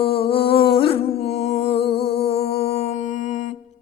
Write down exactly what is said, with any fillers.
room.